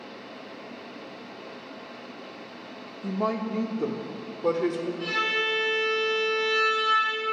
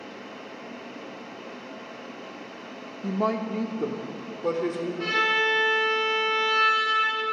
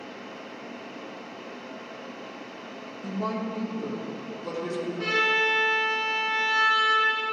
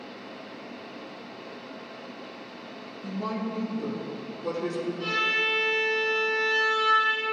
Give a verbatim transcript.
He might need them, but his